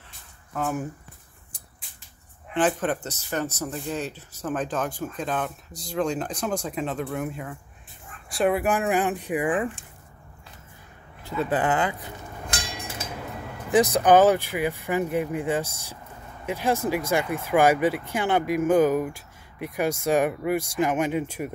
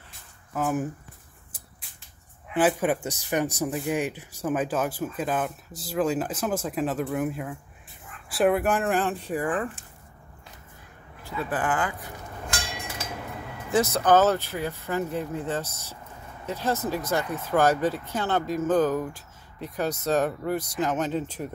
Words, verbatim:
Um, and I put up this fence on the gate so my dogs won't get out. This is really nice. It's almost like another room here. So we're going around here to the back. This olive tree, a friend gave me this. It hasn't exactly thrived, but it cannot be moved because the roots now went into the